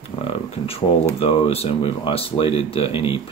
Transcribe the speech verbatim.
uh, control of those, and we've isolated uh, any